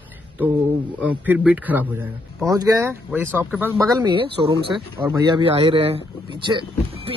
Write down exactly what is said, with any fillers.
तो फिर बिट खराब हो जाएगा। पहुंच गए हैं वही शॉप के पास, बगल में है शोरूम से, और भैया भी आ ही रहे हैं पीछे।